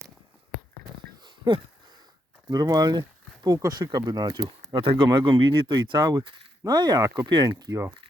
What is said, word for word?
Normalnie pół koszyka by naciął. A tego mego mini to i cały. No jako piękny, o.